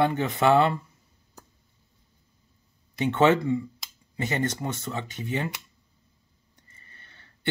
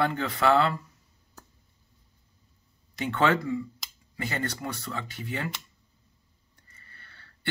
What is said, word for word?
Gefahr, den Kolbenmechanismus zu aktivieren.